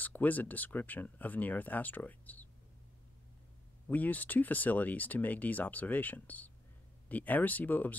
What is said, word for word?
exquisite description of near-Earth asteroids. We used two facilities to make these observations: the Arecibo